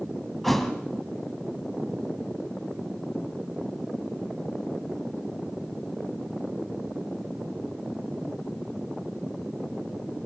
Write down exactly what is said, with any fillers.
(no speech)